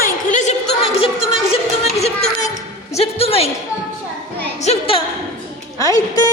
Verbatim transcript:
Ziptumeng, ziptumeng, ziptumeng, ziptumeng. Zipta. Ay, te.